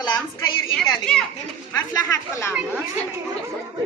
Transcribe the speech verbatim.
Salam, kair igali. Maslahat ko lang.